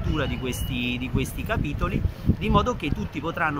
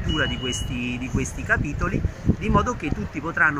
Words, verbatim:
lettura di questi, di questi capitoli, di modo che tutti potranno